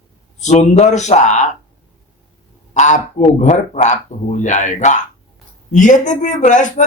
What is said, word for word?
सुंदर सा आपको घर प्राप्त हो जाएगा। यद्यपि बृहस्पति